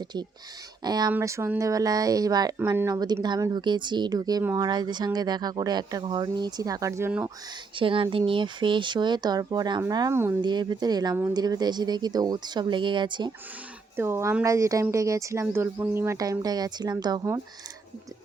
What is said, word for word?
ঠিক আমরা সন্ধেবেলা এই মানে নবদ্বীপ ধামে ঢুকেছি, ঢুকে মহারাজদের সঙ্গে দেখা করে একটা ঘর নিয়েছি থাকার জন্য। সেখান থেকে নিয়ে ফ্রেশ হয়ে তারপরে আমরা মন্দিরের ভেতরে এলাম। মন্দিরের ভেতরে এসে দেখি তো উৎসব লেগে গেছে। তো আমরা যে টাইমটায় গেছিলাম দোল পূর্ণিমা টাইমটায় গেছিলাম তখন